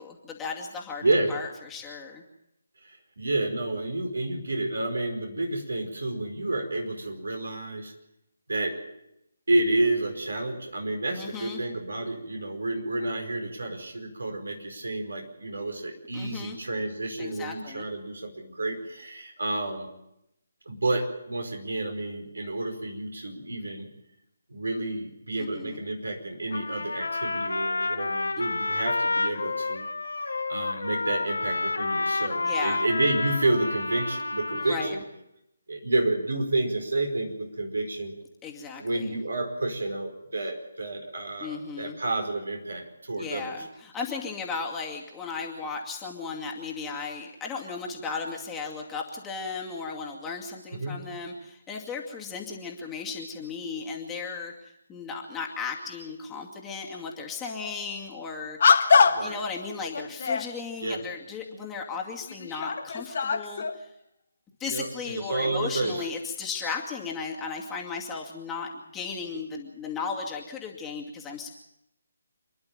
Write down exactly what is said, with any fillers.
But that is the hardest Yeah. part for sure. Yeah, no, and you and you get it. And I mean, the biggest thing too, when you are able to realize that it is a challenge, I mean, that's the good Mhm. thing about it. You know, we're we're not here to try to sugarcoat or make it seem like, you know, it's an easy Mhm. transition when you're Exactly. trying to do something great. Um, but once again, I mean, in order for you to even really be able to make Mhm. an impact in any other activity or whatever you do, you have to be able to um, make that impact within yourself, and, Yeah. and then you feel the conviction, the Right. conviction. You're able to do things and say things with conviction when Exactly. you are pushing out that that uh, that Mhm. positive impact towards Yeah. others. I'm thinking about, like, when I watch someone that maybe I I don't know much about 'em, but say I look up to them or I wanna learn something from Mhm. them, and if they're presenting information to me and they're not not acting confident in what they're saying or you know Right. what I mean? Like, they're fidgeting and Yeah. they're j when they're obviously not comfortable Yep. physically And it's or all in the emotionally, face. it's distracting, and I and I find myself not gaining the the knowledge I could have gained because I'm s